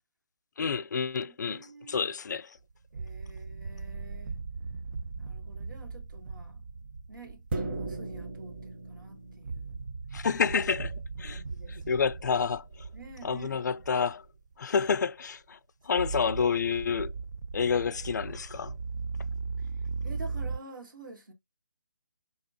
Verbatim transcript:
うんうんうん。そうですね。えー、なるほど。じゃあちょっとまあね、一本筋は通ってるかなっていう感じですよかった。ね。危なかった。はるさんはどういう映画が好きなんですか？え、だからそうですね。